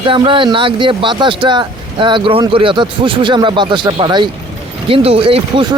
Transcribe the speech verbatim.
আমরা নাক দিয়ে বাতাসটা গ্রহণ করি, অর্থাৎ ফুসফুসে আমরা বাতাসটা পাঠাই, কিন্তু এই ফুসফুস